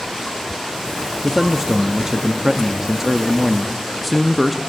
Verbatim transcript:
The thunderstorm, which had been threatening since early morning, soon burst